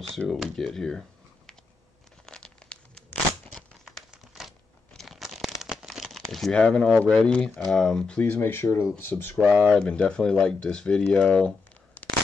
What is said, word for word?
Let's see what we get here. If you haven't already, um, please make sure to subscribe and definitely like this video.